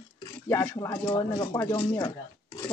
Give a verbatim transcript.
压成辣椒那个花椒面儿。